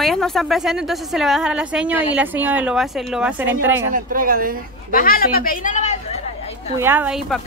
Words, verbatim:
Ellos no están presentes, entonces se le va a dejar a la señora y la señora lo va a hacer, lo va a hacer entrega. Va a hacer entrega de, de, Bájalo, sí. Papi, ahí no lo va a hacer. Ahí está. Cuidado ahí, papi.